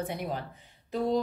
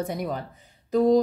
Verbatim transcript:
anyone. तो